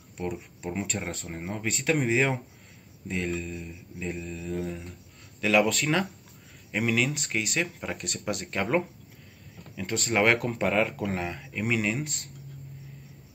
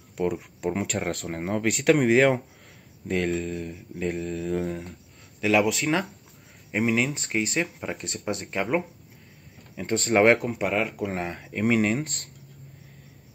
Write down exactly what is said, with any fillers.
por, por muchas razones, ¿no? Visita mi video del, del, de la bocina Eminence que hice para que sepas de qué hablo. Entonces la voy a comparar con la Eminence